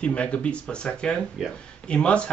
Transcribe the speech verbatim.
megabits per second. Yeah. It must have